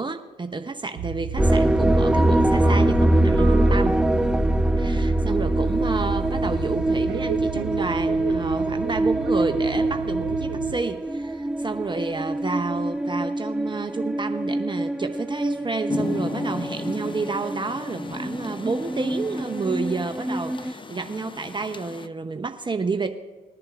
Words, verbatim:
Đệ tử khách sạn, tại vì khách sạn cũng ở cái quận xa xa chứ không nằm ở trung tâm. Xong rồi cũng uh, bắt đầu dụ khỉ mấy anh chị trong đoàn uh, khoảng ba bốn người để bắt được một chiếc taxi. Xong rồi uh, vào vào trong uh, trung tâm để mà chụp với thấy friend. Xong rồi bắt đầu hẹn nhau đi đâu đó, rồi khoảng uh, bốn tiếng, uh, mười giờ bắt đầu gặp nhau tại đây, rồi rồi mình bắt xe mình đi về.